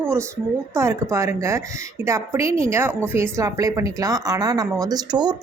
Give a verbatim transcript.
ஒரு ஸ்மூத்தாக இருக்குது பாருங்கள். இதை அப்படியே நீங்கள் உங்கள் ஃபேஸில் அப்ளை பண்ணிக்கலாம். ஆனால் நம்ம வந்து ஸ்டோர்